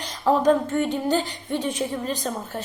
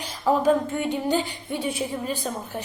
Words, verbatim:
Ama ben büyüdüğümde video çekebilirsem arkadaşlar.